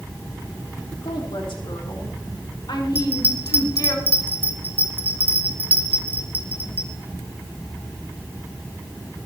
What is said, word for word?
Don't let's gurgle. I mean to dip.